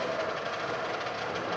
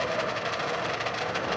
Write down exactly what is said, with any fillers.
(no speech)